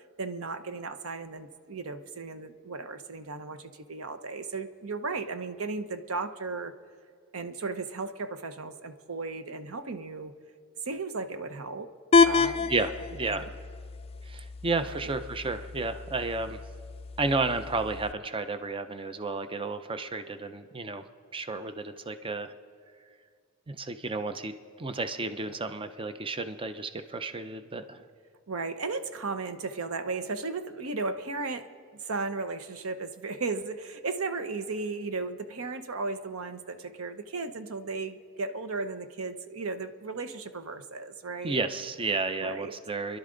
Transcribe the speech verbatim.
than not getting outside and then, you know, sitting in the whatever, sitting down and watching T V all day. So you're right. I mean, getting the doctor and sort of his healthcare professionals employed and helping you seems like it would help. Um, Yeah, yeah. and Yeah, for sure, for sure. Yeah, I um, I know, and I probably haven't tried every avenue as well. I get a little frustrated and you know short with it. It's like uh, it's like you know once he once I see him doing something, I feel like he shouldn't. I just get frustrated. But right. And it's common to feel that way, especially with, you know, a parent son relationship is very is it's never easy. You know, the parents were always the ones that took care of the kids until they get older and then the kids, you know, the relationship reverses, right? yes, yeah, yeah. Once Right. they're